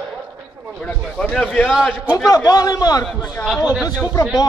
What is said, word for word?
Com a minha viagem, com a minha Compra viagem, bola, hein, Marcos? Ô, vê se compra bola.